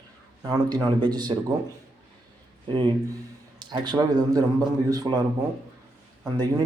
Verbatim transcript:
நானூற்றி நாலு பேஜஸ் இருக்கும். ஆக்சுவலாக இது வந்து ரொம்ப ரொம்ப யூஸ்ஃபுல்லாக இருக்கும். அந்த யூனிட்